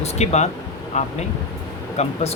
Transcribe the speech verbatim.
उसके बाद आपने कंपास